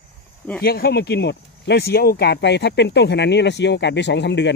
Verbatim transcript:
เพี้ยเข้ามากินหมดเราเสียโอกาสไปถ้าเป็นต้นขนาดนี้เราเสียโอกาสไปสองสามเดือน